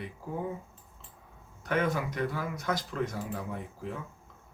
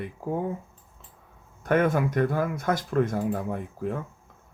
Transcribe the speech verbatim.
있고 타이어 상태도 한 사십 퍼센트 이상 남아 있고요.